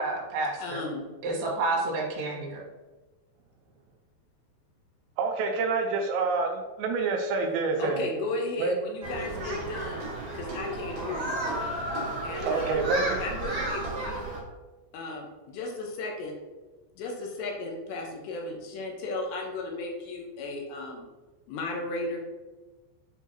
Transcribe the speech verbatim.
uh, Pastor. Um, it's Apostle that can't hear. Okay, can I just, uh, let me just say this. Okay, go ahead let, when you guys get done, because I can't hear you. Okay, remember, um, just a second, just a second, Pastor Kevin. Chantel, I'm going to make you a um, moderator.